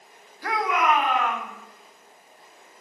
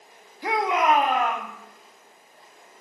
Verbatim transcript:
Hoorah!